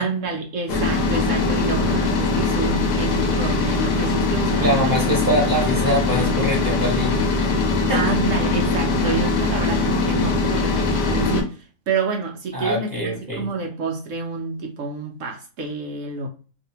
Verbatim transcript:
Ándale, exacto, exacto. Y no, es que son esos, La mamá es que está en la fiesta de atrás corriendo al niño. ándale, exacto. Yo no, la verdad como que no, no, sí. Pero bueno, si Ah, quieres ok, meterle así ok. como de postre un tipo un pastel o